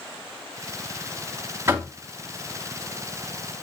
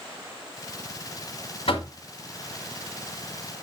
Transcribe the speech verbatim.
(no speech)